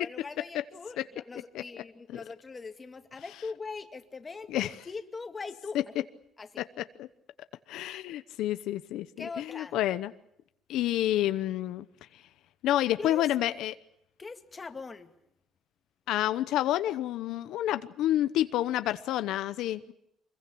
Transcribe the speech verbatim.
En lugar de oye tú, sí. nos, y nosotros les decimos, a ver tú, güey, este, ven, sí, tú, güey, tú. Así. Sí, sí, sí, sí. ¿Qué otra? Bueno, y... No, y después, bueno... Me, eh, ¿Qué es chabón? Ah, un chabón es un, una, un tipo, una persona, así.